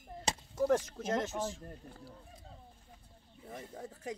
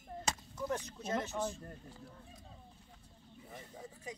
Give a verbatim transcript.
Come su cucina su.